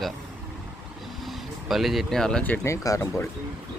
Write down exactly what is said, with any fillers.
పల్లి చట్నీ, అల్లం చట్నీ, కారం పొడి.